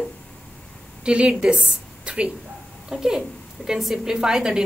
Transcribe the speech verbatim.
delete this three. Okay, you can simplify the